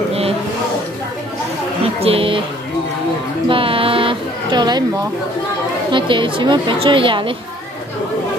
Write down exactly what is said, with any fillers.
nè nó chị và cho lấy mỏ nó chị chỉ muốn phải chơi già đi